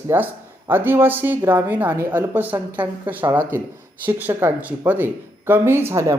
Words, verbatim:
असल्यास आदिवासी, ग्रामीण आणि अल्पसंख्याक शाळांतील शिक्षकांची पदे कमी झाल्यामुळे